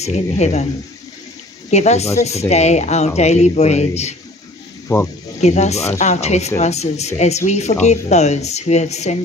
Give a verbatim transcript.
in heaven, give us this day our daily bread. Forgive us our trespasses, as we forgive those who have sinned